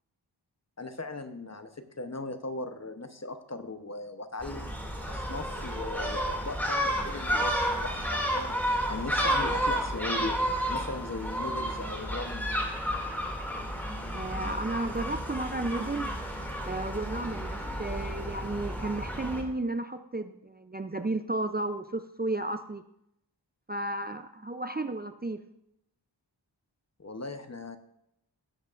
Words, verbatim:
أنا فعلًا على فكرة ناوي أطوّر نفسي أكتر و وأتعلم أصناف وحاجات أعلى من كده كمان. يعني نفسي أعمل skills زي مثلًا زي الnoodles أو الramen. آآ أنا جرّبت مرّة noodles آآ بالramen بس آه، يعني كان محتاج منّي إن أنا أحُط جنزبيل طازة وصوص صويا أصلي، فهو حلو لطيف. والله إحنا